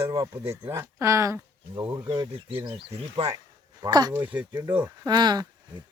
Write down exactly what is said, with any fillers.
పప్పు తెచ్చినా ఇంకా ఉడకబెట్టి తిని తినిపాయి పాలు పోసి వచ్చిండు